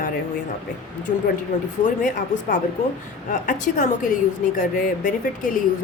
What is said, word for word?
आ रहे हो यहाँ पे जून ट्वेंटी ट्वेंटी फोर में, आप उस पावर को अच्छे कामों के लिए यूज़ नहीं कर रहे, बेनिफिट के लिए यूज़